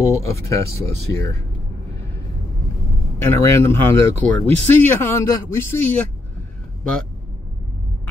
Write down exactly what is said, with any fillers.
of Teslas here and a random Honda Accord. We see you, Honda. We see you. But